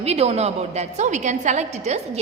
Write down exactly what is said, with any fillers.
We don't know about that. So we can select it as yes.